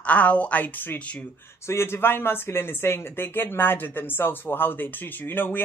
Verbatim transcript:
how I treat you. So your divine masculine is saying they get mad at themselves for how they treat you. You know, we